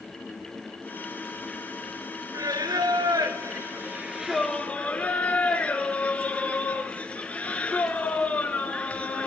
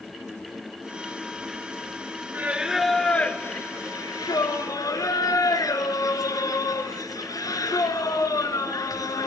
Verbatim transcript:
(no speech)